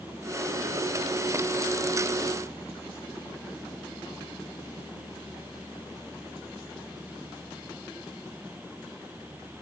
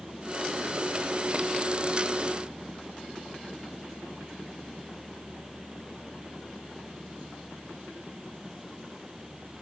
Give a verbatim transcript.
(no speech)